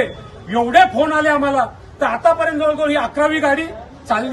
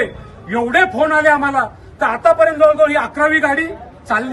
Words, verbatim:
एवढे फोन आले आम्हाला तर आतापर्यंत जवळजवळ ही अकरावी गाडी चालली.